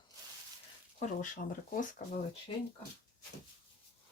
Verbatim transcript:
Хороша абрикоска, величенька.